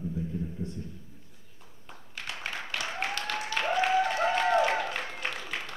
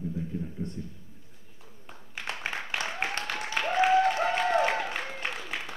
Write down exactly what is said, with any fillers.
Mindenkinek köszi.